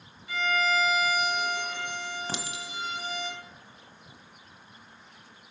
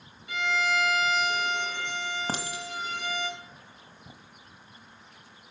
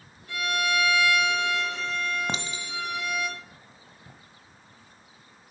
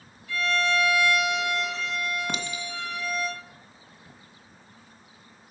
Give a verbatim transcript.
(no speech)